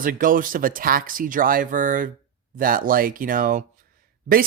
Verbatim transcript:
a ghost of a taxi driver that, like, you know,